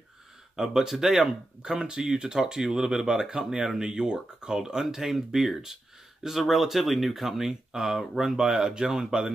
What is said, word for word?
Uh, but today I'm coming to you to talk to you a little bit about a company out of New York called Untamed Beards. This is a relatively new company uh, run by a gentleman by the name